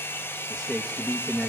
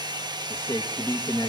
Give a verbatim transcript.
Mistakes to be connected.